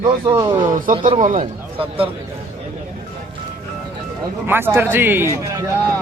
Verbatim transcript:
दो सौ सत्तर बोला है सत्तर मास्टर जी।